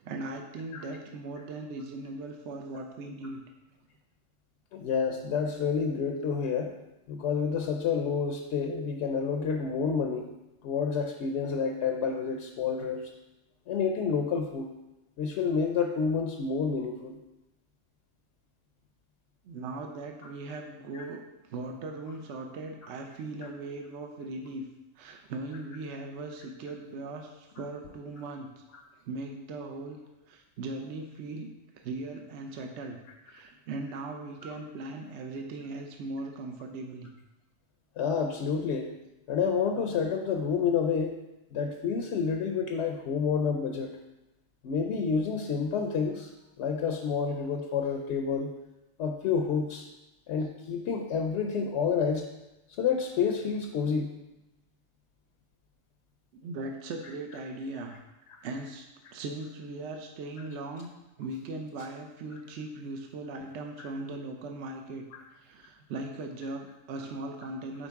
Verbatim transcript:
And I think that's more than reasonable for what we need. Yes, that's really great to hear because with the such a low stay, we can allocate more money towards experience like temple visits, small trips, and eating local food, which will make the two months more meaningful. Now that we have go, got a room sorted, I feel a wave of relief. Knowing we have a secure pass for two months make the whole journey feel real and settled. And now we can plan everything else more comfortably. Yeah, absolutely. And I want to set up the room in a way that feels a little bit like home on a budget. Maybe using simple things like a small cloth for a table, a few hooks, and keeping everything organized so that space feels cozy. That's a great idea. And s- since we are staying long, we can buy a few cheap, useful items from the local market, like a jug, a small container